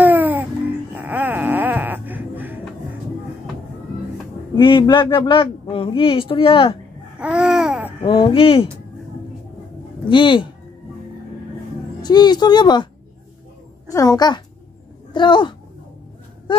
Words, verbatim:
Gi vlog dah vlog. Hmm, gi istorya. Oh, gi. Gi. Si istorya ba? Asa naman ka? Tara oh.